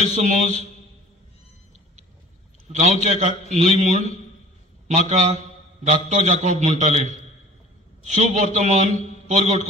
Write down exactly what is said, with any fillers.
समोज जावचे न्हय म्हूण म्हाका धाकटो जाकोब म्हणटाले. शुभ वर्तमान पोरगोट